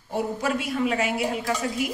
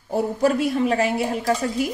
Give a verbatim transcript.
और ऊपर भी हम लगाएंगे हल्का सा घी।